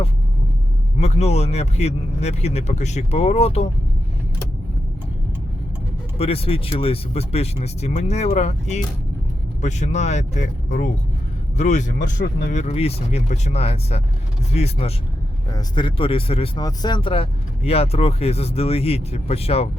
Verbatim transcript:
Вмикнули необхідний, необхідний показчик повороту, пересвідчились в безпечності маневра і починаєте рух. Друзі, маршрут номер вісім, він починається, звісно ж, з території сервісного центру. Я трохи заздалегідь почав